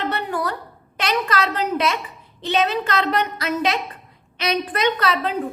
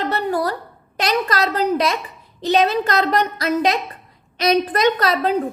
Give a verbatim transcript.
carbon known, ten carbon deck, eleven carbon undeck and twelve carbon root.